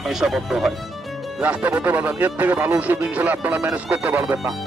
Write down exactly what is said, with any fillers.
পয়সাবদ্ধ হয় রাস্তাবদ্ধ বাজার, এর থেকে ভালো ওষুধ ইনশাল্লাহ আপনারা ম্যানেজ করতে পারবেন না।